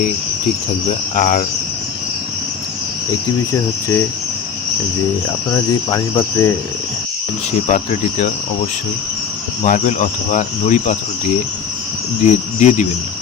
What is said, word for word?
ঠিক থাকবে। আর একটি বিষয় হচ্ছে যে আপনারা যে পানির পাত্রে সেই পাত্রটিতে অবশ্যই মার্বেল অথবা নুড়ি পাথর দিয়ে দিয়ে দিয়ে দিবেন।